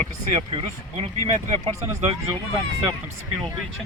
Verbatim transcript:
Kısa yapıyoruz. Bunu bir metre yaparsanız daha güzel olur. Ben kısa yaptım spin olduğu için.